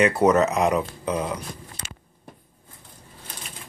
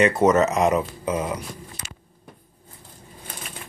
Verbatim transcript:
headquarter out of uh,